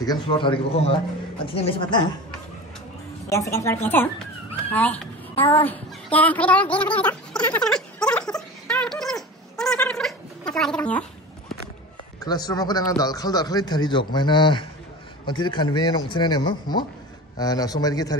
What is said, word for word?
Second floor tadi ke bawah nggak? Continue lebih cepat nah. Yang second floor punya cel. Hai. Oh, ya koridor ini namanya itu. Classroom aku dengan dal khal dal khali tari jok mana. Nanti di convenient ong cina ni mah, mo. Nah, so mai kita